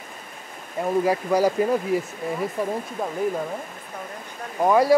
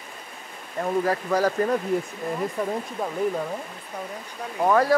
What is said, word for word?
É um lugar que vale a pena vir. É restaurante da Leila, né? Restaurante da Leila. Olha